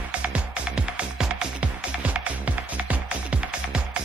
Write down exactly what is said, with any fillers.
(no speech)